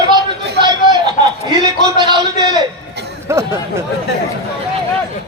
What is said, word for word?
हिने कोणता गावलं दिले